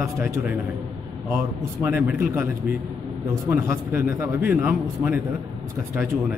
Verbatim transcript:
Statue रहना है। और उस्मानिया मेडिकल कॉलेज भी उस्मानिया हॉस्पिटल ने था, अभी नाम उस्मानिया था, उसका स्टैचू होना है।